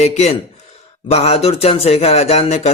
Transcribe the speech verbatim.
लेकिन बहादुर चंद्र शेखर आजाद ने